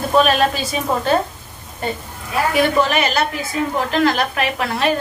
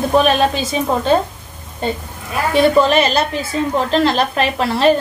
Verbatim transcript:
இது போல எல்லா பீஸையும் போட்டு இது போல எல்லா பீஸையும் போட்டு நல்லா ஃப்ரை பண்ணுங்க.